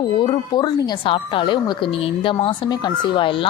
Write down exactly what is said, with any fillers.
ஒரு பொருள் நீங்கள் சாப்பிட்டாலே உங்களுக்கு நீங்கள் இந்த மாதமே கன்சீவ் ஆகிடலாம்.